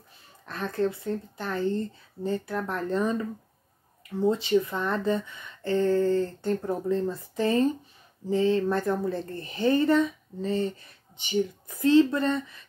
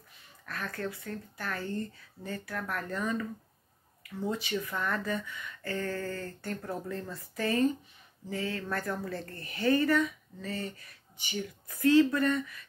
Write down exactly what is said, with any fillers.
A Raquel sempre está aí, né, trabalhando, motivada, é, tem problemas? Tem, né, mas é uma mulher guerreira, né, de fibra,